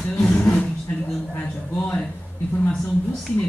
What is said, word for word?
Então, a gente está ligando o rádio agora, informação do Cine